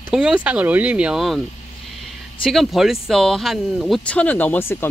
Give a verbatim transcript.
동영상을 올리면 지금 벌써 한 오천은 넘었을 겁니다.